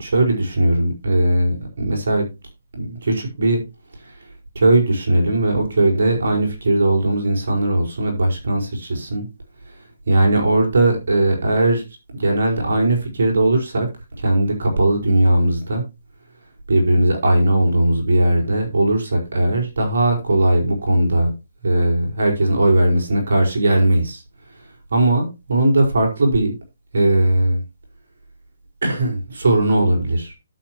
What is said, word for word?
Şöyle düşünüyorum. Eee, mesela küçük bir köy düşünelim ve o köyde aynı fikirde olduğumuz insanlar olsun ve başkan seçilsin. Yani orada e, eğer genelde aynı fikirde olursak kendi kapalı dünyamızda birbirimize aynı olduğumuz bir yerde olursak eğer daha kolay bu konuda e, herkesin oy vermesine karşı gelmeyiz. Ama bunun da farklı bir e, sorunu olabilir.